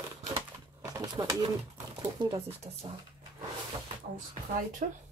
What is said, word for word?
Ich muss mal eben gucken, dass ich das da ausbreite.